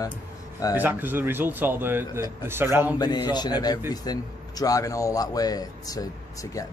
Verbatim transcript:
Um, Is that because of the results or the, the, the surroundings? Combination of everything, driving all that way to, to get